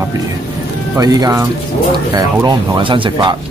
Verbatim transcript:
別嘅。不過依間誒好多唔同嘅新食法，